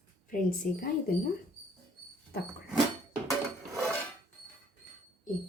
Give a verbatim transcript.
Friends ಈಗ ಇದನ್ನು ತಕ್ಕೊಳ್ಳಿ.